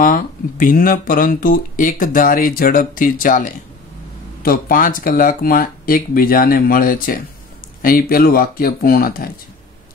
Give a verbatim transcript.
ભિન્ન પરંતુ એકધારી ઝડપથી ચાલે તો પાંચ કલાકમાં એકબીજાને મળે છે। અહીં પેલું વાક્ય પૂર્ણ થાય છે।